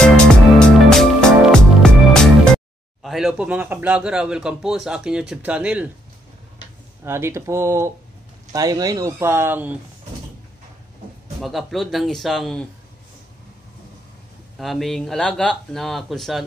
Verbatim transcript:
Uh, hello po mga ka-vlogger, uh, welcome po sa aking YouTube channel. Uh, dito po tayo ngayon upang mag-upload ng isang aming alaga na kung saan